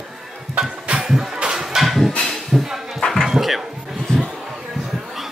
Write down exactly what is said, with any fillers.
Okay.